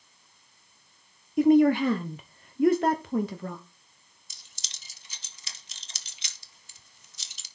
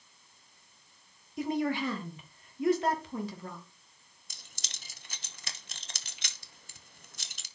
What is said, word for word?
Give me your hand. Use that point of rock.